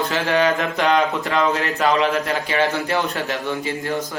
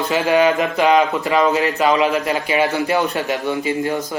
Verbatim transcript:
औषध जर कुत्रा वगैरे चावला तर त्याला केळ्यातून ते औषध द्या, दोन तीन दिवस